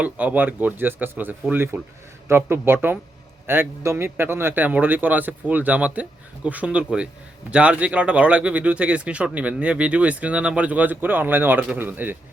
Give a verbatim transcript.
All over gorgeous কাজ করা আছে, fully full top to bottom একদমই প্যাটার্ন একটা এমব্রয়ডারি করা আছে ফুল জামাতে খুব সুন্দর করে। যার যে কালারটা ভালো লাগবে ভিডিও থেকে স্ক্রিনশট নেবেন, নিয়ে ভিডিও স্ক্রিনের নাম্বারে যোগাযোগ করে অনলাইনে অর্ডার করে ফেলবেন। এই যে